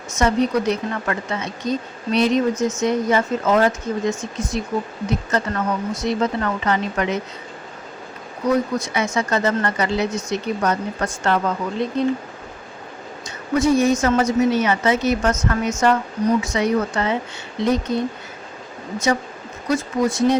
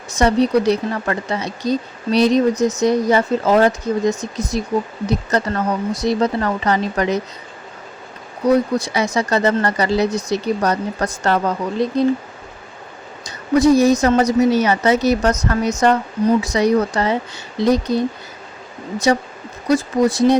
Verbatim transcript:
सभी को देखना पड़ता है कि मेरी वजह से या फिर औरत की वजह से किसी को दिक्कत ना हो, मुसीबत ना उठानी पड़े, कोई कुछ ऐसा कदम ना कर ले जिससे कि बाद में पछतावा हो। लेकिन मुझे यही समझ में नहीं आता कि बस हमेशा मूड सही होता है, लेकिन जब कुछ पूछने